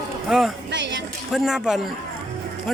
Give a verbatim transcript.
เออเพิ่นนับอัน